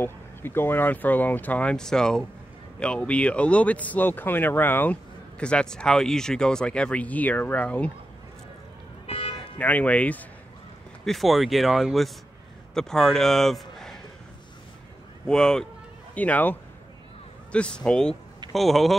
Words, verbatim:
be going on for a long time, so it'll be a little bit slow coming around because that's how it usually goes, like every year around. Now anyways, before we get on with the part of, well, you know, this whole ho ho ho